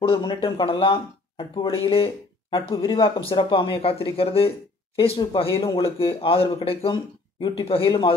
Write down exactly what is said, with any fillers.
கூடுதல் முன்னேற்றம் காணலாம். நட்பு வழியிலே நட்பு விரிவாக்கம் சிறப்பாக அமைய காத்திருக்கிறது. ஃபேஸ்புக் வகையிலும் உங்களுக்கு ஆதரவு கிடைக்கும். யூடியூப் வகையிலும்